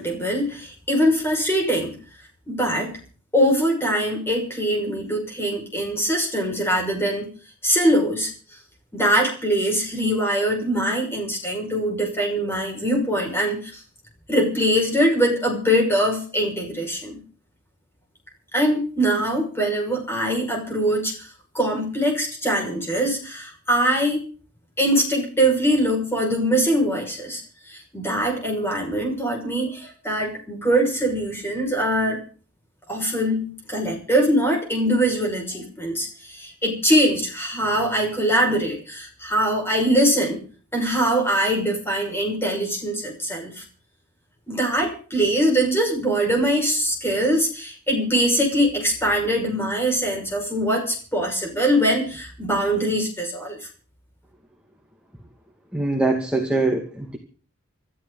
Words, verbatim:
uncomfortable, even frustrating. But over time, it trained me to think in systems rather than silos. That place rewired my instinct to defend my viewpoint and replaced it with a bit of integration. And now, whenever I approach complex challenges, I instinctively look for the missing voices. That environment taught me that good solutions are often collective, not individual achievements. It changed how I collaborate, how I listen, and how I define intelligence itself. That place didn't just border my skills, it basically expanded my sense of what's possible when boundaries dissolve. Mm, that's such a